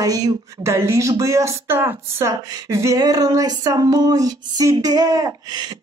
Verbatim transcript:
да лишь бы остаться верной самой себе.